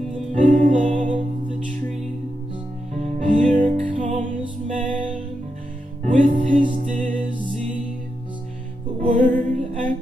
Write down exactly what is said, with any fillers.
In the middle of the trees, here comes man with his disease. The word